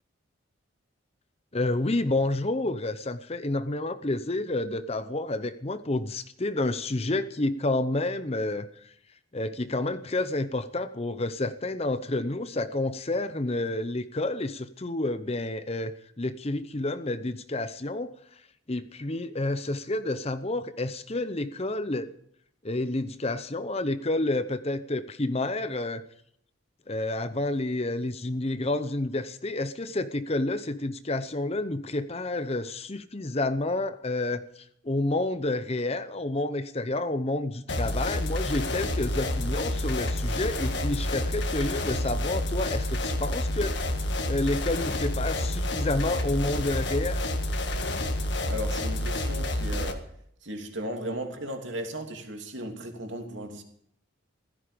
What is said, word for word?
Euh, oui, bonjour. Ça me fait énormément plaisir euh, de t'avoir avec moi pour discuter d'un sujet qui est quand même, euh, euh, qui est quand même très important pour euh, certains d'entre nous. Ça concerne euh, l'école et surtout euh, bien, euh, le curriculum d'éducation. Et puis, euh, ce serait de savoir, est-ce que l'école et l'éducation, hein, l'école euh, peut-être primaire, euh, euh, avant les, euh, les, uni- les grandes universités. Est-ce que cette école-là, cette éducation-là nous prépare euh, suffisamment euh, au monde réel, au monde extérieur, au monde du travail? Moi, j'ai quelques opinions sur le sujet et puis je serais très curieux de savoir, toi, est-ce que tu penses que euh, l'école nous prépare suffisamment au monde réel? Alors, c'est une question qui, euh, qui est justement vraiment très intéressante et je suis aussi donc très content de pouvoir discuter